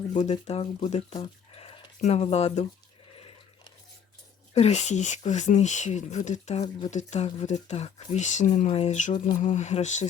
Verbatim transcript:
Буде так, буде так. На владу російську знищують. Буде так, буде так, буде так. Більше немає жодного рашистського